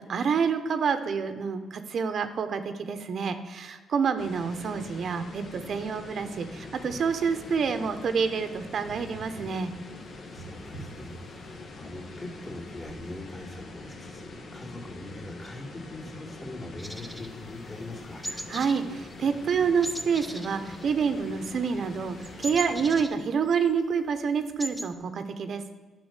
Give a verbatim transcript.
洗えるカバーというの活用が効果的ですね。こまめなお掃除やペット専用ブラシ、あと消臭スプレーも取り入れると負担が減りますね。そうですね。あのペットのケア、匂い対策をしつつ、家族みんなが快適に過ごすための恋愛という工夫ってありますか？はい。ペット用のスペースはリビングの隅など毛や匂いが広がりにくい場所に作ると効果的です。